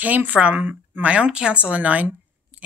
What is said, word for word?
came from my own council in Nain,